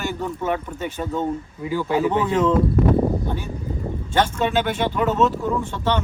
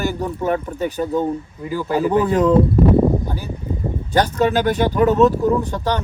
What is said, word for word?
एक दोन प्लॉट प्रत्यक्षात जाऊन व्हिडिओ अनुभव घेऊ आणि जास्त करण्यापेक्षा थोडं बहुत करून स्वतः